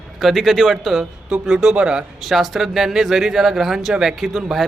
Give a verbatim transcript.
कधी कधी वाटतं तो प्लुटो बरा, शास्त्रज्ञांनी जरी त्याला ग्रहांच्या व्याख्येतून बाहेर